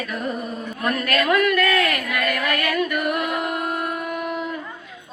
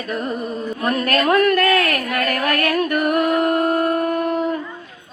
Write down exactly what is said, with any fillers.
ಮುಂದೆ ಮುಂದೆ ನಡೆವ ಎಂದು